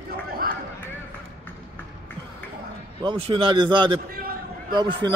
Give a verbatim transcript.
Vamos finalizar depois. Vamos finalizar.